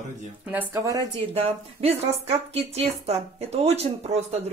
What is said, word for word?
На сковороде, да. Без раскатки теста. Это очень просто, друзья.